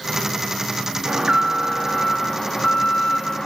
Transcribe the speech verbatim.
(no speech)